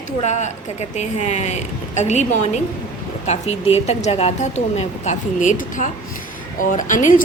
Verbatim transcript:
थोड़ा क्या कहते हैं अगली मॉर्निंग काफ़ी देर तक जगा था तो मैं काफ़ी लेट था और अनिल